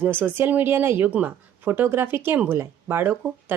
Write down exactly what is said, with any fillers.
Social મીડિયાના યુગમાં photography કેમ ભૂલાય? બાળકો